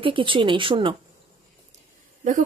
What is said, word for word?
কিছুই নেই, শূন্য। দেখো